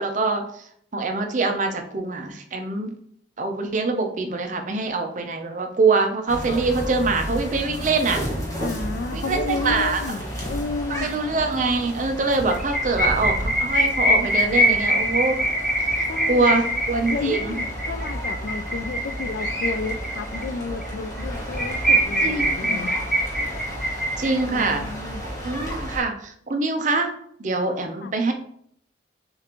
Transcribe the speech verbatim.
แล้วก็ของแอมที่เอามาจากกรุงอ่ะแอมเอาเลี้ยงระบบปิดหมดเลยค่ะไม่ให้ออกไปไหนแบบว่ากลัวเพราะเขาเฟรนลี่เขาเจอหมาเขาวิ่งไปวิ่งเล่นอ่ะวิ่งเล่นใส่หมาไม่รู้เรื่องไงเออก็เลยแบบถ้าเกิดว่าออกให้เขาออกไปเดินเล่นอะไรเงี้ยโอ้โหกลัวกลัวจริงถ้ามาจากในกรุงเทพก็คือเรากลัวรถทับด้วยมือถือจริงค่ะค่ะคุณนิวคะเดี๋ยวแอมไปให้